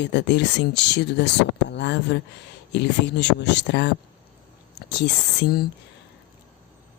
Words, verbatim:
o verdadeiro sentido da sua palavra, ele vem nos mostrar que sim,